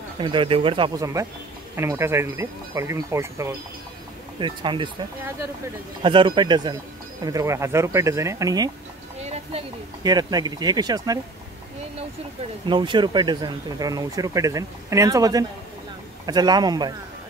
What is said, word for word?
तुम्ही देवगडचा हापूस आंबा आहे आणि मोठ्या साईजमध्ये क्वालिटी पण पाहू शकता बघा. ते छान दिसतं. हजार रुपये डझन. तर मित्र बघा हजार रुपये डझन आहे. आणि हे हे रत्नागिरीचे हे कसे असणार आहे? नऊशे रुपये नऊशे रुपये डझन. तर मित्रांनो नऊशे रुपये डझन. आणि यांचं वजन अच्छा लांब आंबा आहे.